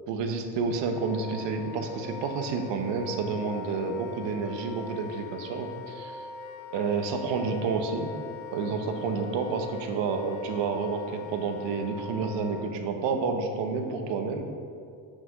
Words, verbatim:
Pour résister aux cinq ans de spécialité, parce que c'est pas facile quand même, ça demande beaucoup d'énergie, beaucoup d'implication. Euh, ça prend du temps aussi. Par exemple, ça prend du temps parce que tu vas, tu vas remarquer pendant tes les premières années que tu vas pas avoir du temps même pour toi-même.